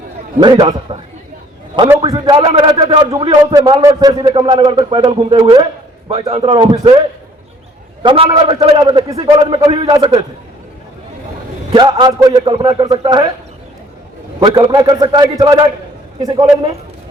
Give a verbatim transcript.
नहीं जा सकता है। हम लोग विश्वविद्यालय में रहते थे और जुबली हॉल से माल रोड से सीधे कमला नगर तक पैदल घूमते हुए वाइस चांसलर ऑफिस से कमला नगर तक चले जाते थे, किसी कॉलेज में कभी भी जा सकते थे। क्या आज कोई ये कल्पना कर सकता है, कोई कल्पना कर सकता है कि चला जाए किसी कॉलेज में?